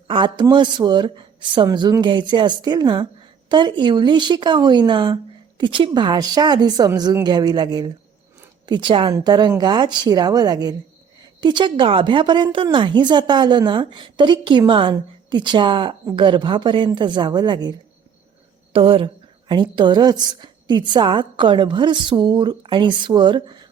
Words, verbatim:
आत्मस्वर समजून घ्यायचे असतील ना, तर इवलीशी का होईना तिची भाषा आधी समजून घ्यावी लागेल. तिच्या अंतरंगात शिरावं लागेल. तिच्या गाभ्यापर्यंत नाही जाता आलं ना, तरी किमान तिच्या गर्भापर्यंत जावं लागेल. तर आणि तरच तिचा कणभर सूर आणि स्वर